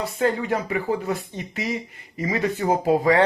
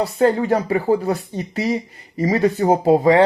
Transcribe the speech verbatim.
Все людям приходилось іти, і ми до цього повернемося.